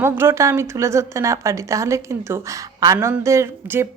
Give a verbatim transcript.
সমগ্রটা আমি তুলে ধরতে না পারি তাহলে কিন্তু আনন্দের যে